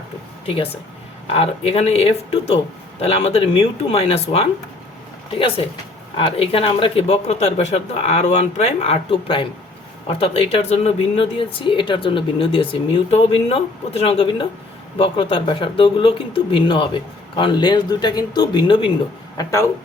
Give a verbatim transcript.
Two, ঠিক আছে। আর এখানে এফ টু তো তাহলে আমাদের মিউ টু মাইনাস ওয়ান, ঠিক আছে। আর এখানে আমরা কি বক্রতার ব্যাসার্ধ আর ওয়ান প্রাইম আর টু প্রাইম, অর্থাৎ এটার জন্য ভিন্ন দিয়েছি, এটার জন্য ভিন্ন দিয়েছি, মিউটাও ভিন্ন, প্রতিসংখ্য ভিন্ন, বক্রতার ব্যাসার্ধগুলো কিন্তু ভিন্ন হবে, কারণ লেন্স দুটা কিন্তু ভিন্ন ভিন্ন, একটাও